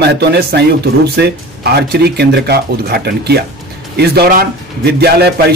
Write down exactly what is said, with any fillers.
महतो ने संयुक्त रूप से आर्चरी केंद्र का उद्घाटन किया। इस दौरान विद्यालय परिषद